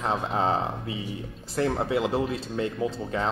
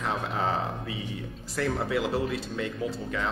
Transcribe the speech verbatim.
have uh, the same availability to make multiple gas